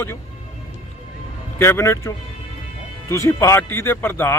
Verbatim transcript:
ਹੋ ਜਾਓ ਕੈਬਨਿਟ ਚੋਂ। ਤੁਸੀਂ ਪਾਰਟੀ ਦੇ ਪ੍ਰਧਾਨ